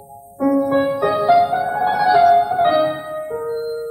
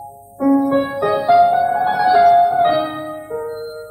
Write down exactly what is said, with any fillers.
(no speech)